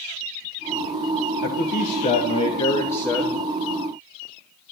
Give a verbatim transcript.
A cookie shot maker said,